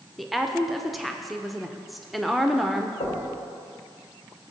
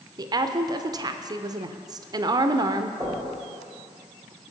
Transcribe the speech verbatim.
The advent of the taxi was announced, and arm in arm